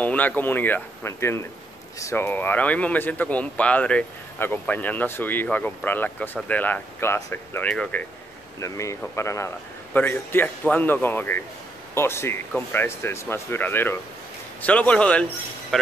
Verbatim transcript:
una comunidad, ¿me entienden? So, ahora mismo me siento como un padre acompañando a su hijo a comprar las cosas de las clases. Lo único que no es mi hijo para nada. Pero yo estoy actuando como que, oh sí, compra este, es más duradero. Solo por joder. Pero